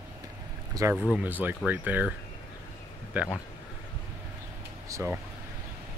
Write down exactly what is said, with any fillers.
because our room is like right there, that one. So